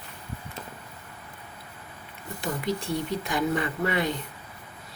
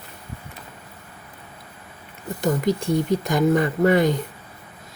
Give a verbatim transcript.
ต้องพิธีพิถันมากมาย